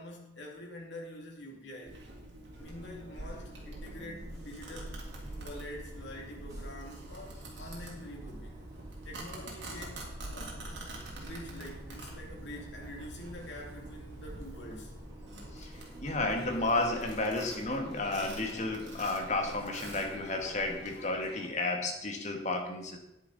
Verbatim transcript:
Almost every vendor uses U P I. Meanwhile, most integrate digital wallets, loyalty programs, or online pre-booking. Technology can bridge like it's like a bridge and reducing the gap between the two worlds. Yeah, and the Mars embarrass, you know, uh, digital uh, transformation, like you have said, with loyalty apps, digital parking